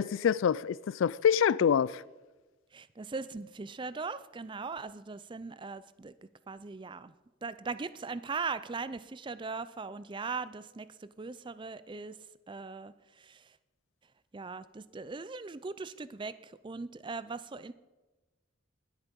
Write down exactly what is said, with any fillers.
Das ist ja so ist das so 'n Fischerdorf? Das ist 'n Fischerdorf, genau. Also, das sind, äh, s d g quasi ja, da da gibt's ein paar kleine Fischerdörfer und ja, das nächste größere ist, äh ja, das d ist 'n gutes Stück weg und, äh, was so in